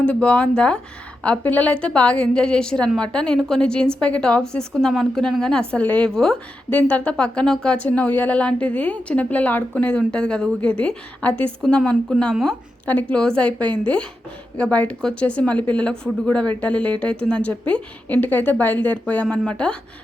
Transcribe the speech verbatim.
ఉంది బాగుందా. ఆ పిల్లలైతే బాగా ఎంజాయ్ చేసిర్రు అనమాట. నేను కొన్ని జీన్స్ పైకి టాప్స్ తీసుకుందాం అనుకున్నాను కానీ అసలు లేవు. దీని తర్వాత పక్కన ఒక చిన్న ఉయ్యాల లాంటిది చిన్నపిల్లలు ఆడుకునేది ఉంటుంది కదా ఊగేది, అది తీసుకుందాం అనుకున్నాము కానీ క్లోజ్ అయిపోయింది. ఇక బయటకు వచ్చేసి మళ్ళీ పిల్లలకు ఫుడ్ కూడా పెట్టాలి, లేట్ అవుతుందని చెప్పి ఇంటికైతే బయలుదేరిపోయామన్నమాట.